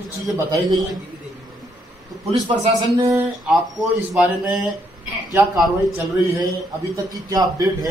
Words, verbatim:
चीजें बताई गई हैं। तो पुलिस प्रशासन ने आपको इस बारे में क्या कार्रवाई चल रही है, अभी तक की क्या अपडेट है?